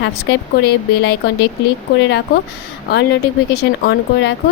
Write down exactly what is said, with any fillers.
Subscribe করে bell আইকনটি click করে রাখো, অল নোটিফিকেশান অন করে রাখো।